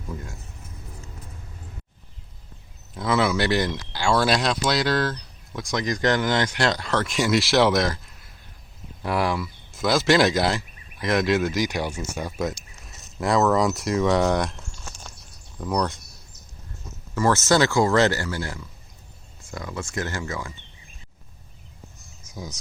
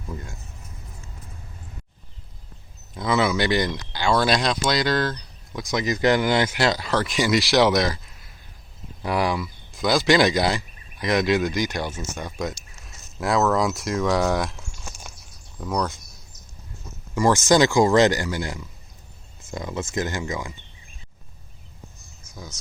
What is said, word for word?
Look at it. I don't know, maybe an hour and a half later, looks like he's got a nice hard candy shell there. Um, so that's Peanut Guy. I gotta do the details and stuff, but now we're on to uh, the more the more cynical red M and M. So let's get him going. So